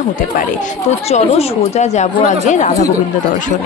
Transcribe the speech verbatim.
হতে পারে। তো চলো সোজা যাব আগে রাধা গোবিন্দ দর্শনে।